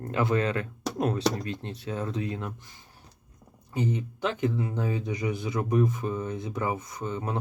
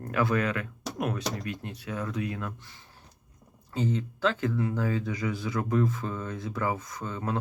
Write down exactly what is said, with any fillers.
ей ві ар, ну, восьмибітні ці Arduino. І так я навіть вже зробив, зібрав монохромний